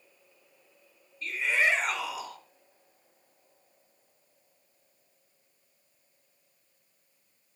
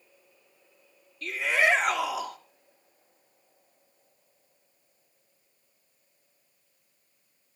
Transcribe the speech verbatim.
Yeah!